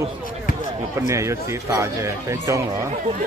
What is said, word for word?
有本年有自己打的在种了。